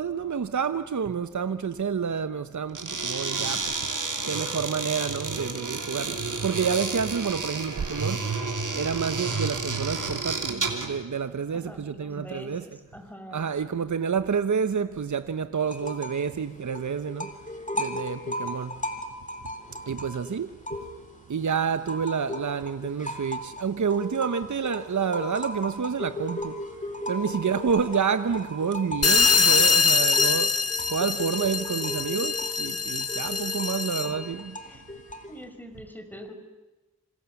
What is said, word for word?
No, me gustaba mucho, me gustaba mucho el Zelda, me gustaba mucho Pokémon, y ya, pues, qué mejor manera, ¿no? De, de, de jugarlo. Porque ya ves que antes, bueno, por ejemplo, Pokémon era más de, de las consolas portátiles, de, de la tres D S, pues yo tenía una tres D S. Ajá. Ajá, y como tenía la tres D S, pues ya tenía todos los juegos de D S y tres D S, ¿no? De, de Pokémon. Y pues así. Y ya tuve la, la Nintendo Switch. Aunque últimamente, la, la verdad, lo que más juego es en la compu. Pero ni siquiera juegos, ya como que juegos míos. O sea, yo juego al Fortnite con mis amigos. Y, y ya poco más, la verdad. Sí, sí, sí, sí, sí.